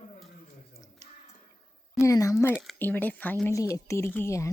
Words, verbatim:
അങ്ങനെ നമ്മൾ ഇവിടെ ഫൈനലി എത്തിയിരിക്കുകയാണ്.